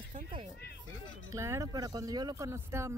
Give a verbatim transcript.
Bastante. Sí, claro, pero cuando yo lo conocí estaba